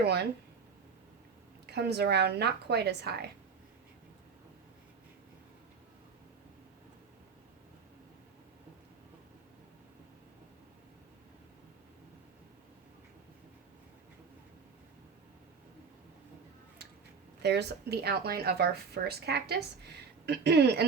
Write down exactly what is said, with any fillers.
one comes around not quite as high. There's the outline of our first cactus. And